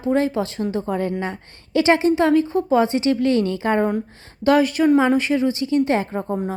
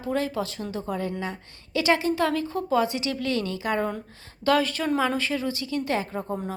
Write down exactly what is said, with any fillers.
পুরাই পছন্দ করেন না। এটা কিন্তু আমি খুব পজিটিভলিই নিই, কারণ দশজন মানুষের রুচি কিন্তু একরকম নয়।